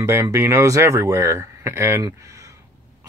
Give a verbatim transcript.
Bambinos everywhere. And